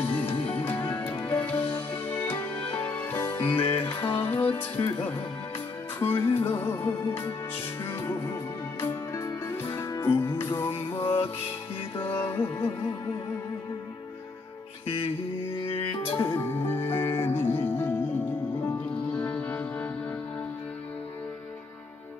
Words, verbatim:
내 하트가 불러주고 울엄마 기다릴 테니